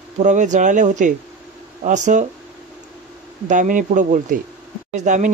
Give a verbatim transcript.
पुरावे जळाले होते असं दामिनी पुढे बोलते. दामिनी